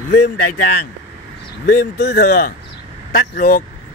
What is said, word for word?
viêm đại tràng, viêm túi thừa, tắc ruột,